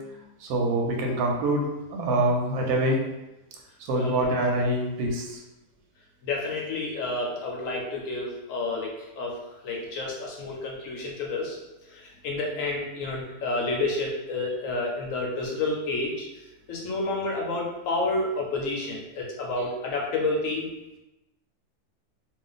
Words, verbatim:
So we can conclude uh, right away. So you want to add any, please? Definitely, uh, I would like to give uh, like uh, like just a smooth conclusion to this. In the end, you know, uh, leadership uh, uh, in the digital age is no longer about power or position. It's about adaptability,